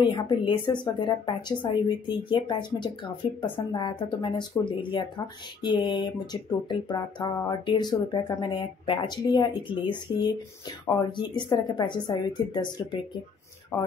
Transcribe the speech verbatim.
तो यहाँ पे लेसेस वगैरह पैचेस आई हुई थी। ये पैच मुझे काफ़ी पसंद आया था तो मैंने इसको ले लिया था। ये मुझे टोटल पड़ा था डेढ़ सौ रुपये का। मैंने एक पैच लिया, एक लेस लिए और ये इस तरह के पैचेस आई हुई थी दस रुपये के। और